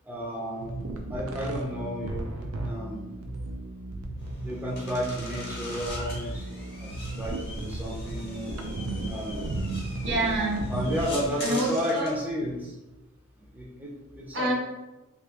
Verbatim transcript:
Um, I, I don't know. You um, you can try to make your own, try to do something new. Um, Yeah, and yeah, that, that, and that's how I also, can see it. It, it. It's uh, like